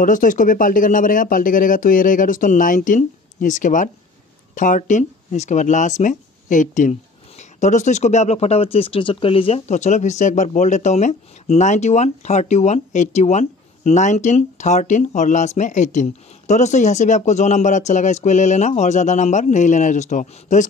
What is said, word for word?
तो दोस्तों इसको भी पाल्टी करना पड़ेगा। पाल्टी करेगा तो ये रहेगा दोस्तों नाइनटीन, इसके बाद थर्टीन, इसके बाद लास्ट में एटीन। तो दोस्तों इसको भी आप लोग फटाफट से स्क्रीनशॉट कर लीजिए। तो चलो फिर से एक बार बोल देता हूँ मैं, ninety one, thirty one, eighty one, nineteen, thirteen और लास्ट में एटीन। तो दोस्तों यहाँ से भी आपको जो नंबर अच्छा लगा इसको ले लेना और ज़्यादा नंबर नहीं लेना है दोस्तों। तो इसके